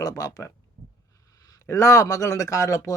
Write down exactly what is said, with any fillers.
மக்களை பார்ப்பேன். எல்லா மக்களும் வந்து காரில் போ